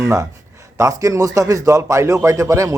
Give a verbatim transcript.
না। তাসকিন মুস্তাফিজ দল পাইলেও পাইতে পারে।